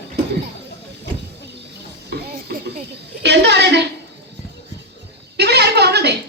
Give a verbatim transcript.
എന്താ പറയുന്നത്? ഇവിടെ ആർക്കും ഉറങ്ങണ്ടേ?